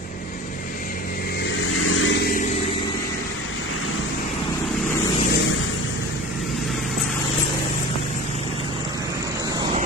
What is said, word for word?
(no speech)